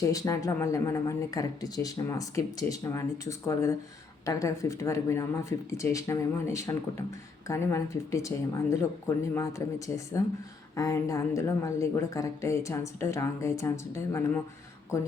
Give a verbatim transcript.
చేసిన దాంట్లో మళ్ళీ మనం అన్నీ కరెక్ట్ చేసినామా స్కిప్ చేసినామా అని చూసుకోవాలి కదా. టగటగా ఫిఫ్టీ వరకు పోయినామా ఫిఫ్టీ చేసినామేమో అనేసి అనుకుంటాం, కానీ మనం ఫిఫ్టీ చేయం, అందులో కొన్ని మాత్రమే చేస్తాం. అండ్ అందులో మళ్ళీ కూడా కరెక్ట్ అయ్యే ఛాన్స్ ఉంటుంది, రాంగ్ అయ్యే ఛాన్స్ ఉంటుంది. మనము కొన్ని